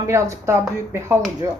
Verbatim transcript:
Birazcık daha büyük bir havucu